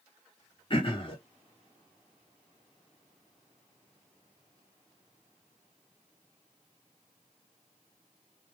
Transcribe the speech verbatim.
(no speech)